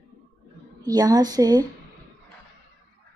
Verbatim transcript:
यहाँ से